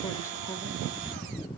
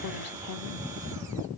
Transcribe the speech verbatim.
Por isso, convidei.